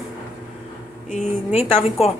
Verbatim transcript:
E nem tava encorpado.